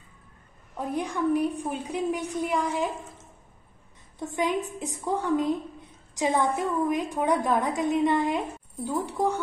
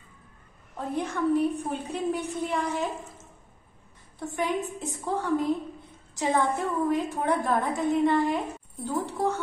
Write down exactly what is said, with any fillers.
और ये हमने फुल क्रीम मिल्क लिया है। तो फ्रेंड्स, इसको हमें चलाते हुए थोड़ा गाढ़ा कर लेना है। दूध को